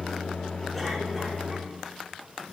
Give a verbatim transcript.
(no speech)